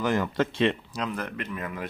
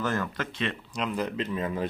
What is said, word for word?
yaptık ki hem de bilmeyenler